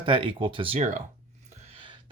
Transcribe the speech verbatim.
that equal to zero.